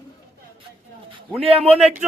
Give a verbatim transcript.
উনি এমন একজন